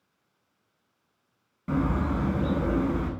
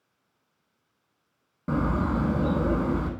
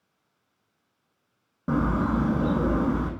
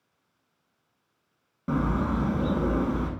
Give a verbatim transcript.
(no speech)